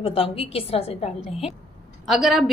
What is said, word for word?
बताऊंगी किस तरह से डालने हैं। अगर आप